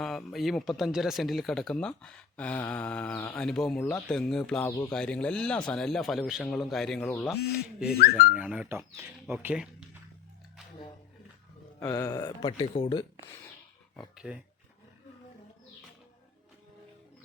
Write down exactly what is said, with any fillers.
ഈ മുപ്പത്തഞ്ചര സെൻറ്റിൽ കിടക്കുന്ന അനുഭവമുള്ള തെങ്ങ്, പ്ലാവ്, കാര്യങ്ങളെല്ലാം സാധനം എല്ലാ ഫലവൃക്ഷങ്ങളും കാര്യങ്ങളും ഉള്ള ഏരിയ തന്നെയാണ് കേട്ടോ. ഓക്കെ, പട്ടിക്കോട്. ഓക്കെ.